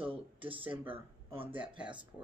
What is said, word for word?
December on that passport.